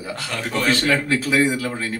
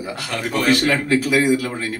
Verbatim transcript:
ഒഫീഷ്യലായിട്ട് ഡിക്ലെയർ ചെയ്തിട്ടില്ല. പക്ഷേ ഇനി